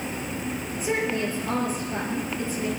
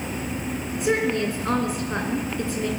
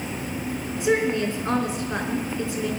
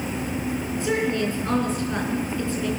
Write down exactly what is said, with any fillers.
Certainly it's almost fun. It's